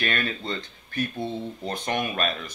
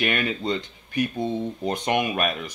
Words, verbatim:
sharing it with people or songwriters